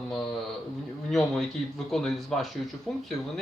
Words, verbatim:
в ньому, який виконує змащуючу функцію, вони